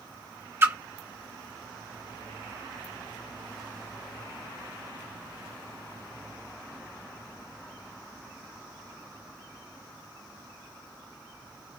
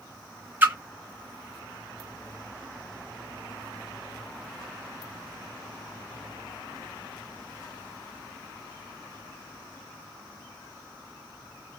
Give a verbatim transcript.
(no speech)